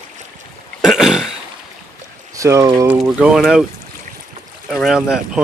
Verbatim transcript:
So we're going out around that point.